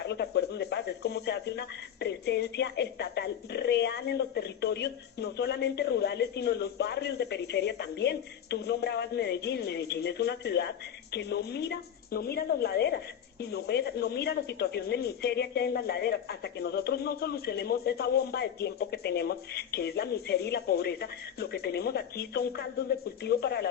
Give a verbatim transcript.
los acuerdos de paz, es como se hace una presencia estatal real en los territorios, no solamente rurales, sino en los barrios de periferia también. Tú nombrabas Medellín, Medellín es una ciudad que no mira, no mira las laderas y no, ve, no mira la situación de miseria que hay en las laderas. Hasta que nosotros no solucionemos esa bomba de tiempo que tenemos, que es la miseria y la pobreza, lo que tenemos aquí son caldos de cultivo para la